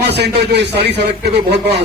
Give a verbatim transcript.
centre जो इस सारी सड़क पे बहुत बड़ा